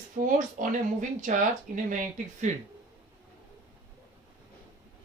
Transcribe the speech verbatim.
Force on a moving charge in a magnetic field.